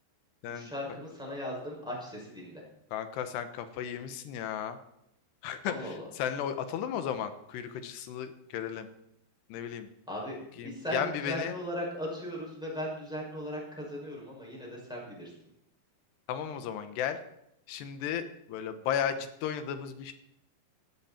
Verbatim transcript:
Bu Sen şarkımı sana yazdım, aç sesi dinle. kanka sen kafayı yemişsin ya. O mu oldu? Senle oy- atalım o zaman. Kuyruk açısını görelim. Ne bileyim. Abi biz Bakayım. Yen seninle bir düzenli beni. olarak atıyoruz ve ben düzenli olarak kazanıyorum ama yine de sen bilirsin. Tamam o zaman gel. Şimdi böyle bayağı ciddi oynadığımız bir